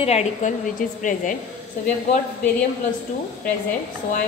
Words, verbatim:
radical which is present. So we have got barium plus two present. So I